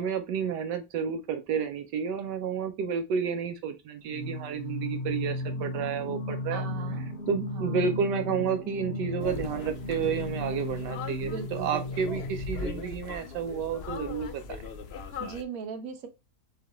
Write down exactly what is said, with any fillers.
हमें अपनी मेहनत ज़रूर करते रहनी चाहिए और मैं कहूँगा कि बिल्कुल ये नहीं सोचना चाहिए कि हमारी ज़िंदगी पर ये असर पड़ रहा है, वो पड़ रहा है। हाँ, तो हाँ। बिल्कुल मैं कहूँगा कि इन चीज़ों का ध्यान रखते हुए हमें आगे बढ़ना चाहिए। तो बिल्कुल, आपके भी बिल्कुल। किसी ज़िंदगी में ऐसा हुआ हो तो ज़रूर बताएँ? जी, मेरा भी से